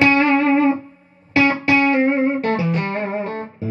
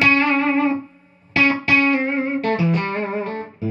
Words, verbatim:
(no speech)